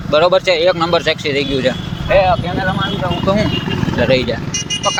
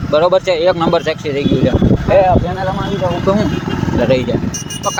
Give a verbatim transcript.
બરોબર છે, એક નંબર સેક્સી થઈ ગયું છે. એ કેમેરામાં આવી જાવ તો હું રહી જાય.